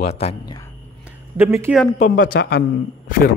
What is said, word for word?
perbuatannya. Demikian pembacaan firman